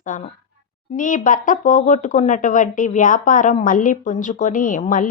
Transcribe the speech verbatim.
తాను నీ భర్త పోగొట్టుకున్నటువంటి వ్యాపారం మళ్ళీ పుంజుకొని మళ్ళీ